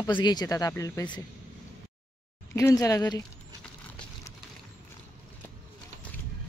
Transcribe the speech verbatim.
वापस घ्यायचे आता आपल्याला पैसे. घेऊन चला घरी.